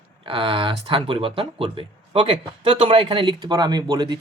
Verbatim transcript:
স্থান পরিবর্তন করবে। ওকে, তো তোমরা এখানে লিখতে পারো, আমি বলে দিচ্ছি।